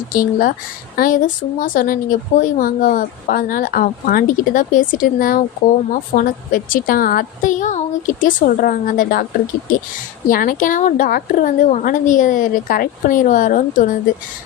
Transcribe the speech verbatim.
இருக்கீங்களா? நான் ஏதோ சும்மா சொன்னேன், நீங்கள் போய் வாங்க. அதனால் அவன் பாண்டிக்கிட்ட தான் பேசிகிட்டு இருந்தேன். கோவமாக ஃபோனை வச்சுட்டான். அத்தையும் அவங்கக்கிட்டே சொல்கிறாங்க, அந்த டாக்டர்கிட்டே. எனக்கு என்னவோ டாக்டர் வந்து வானதியை கரெக்ட் பண்ணிடுவாரோன்னு தோணுது.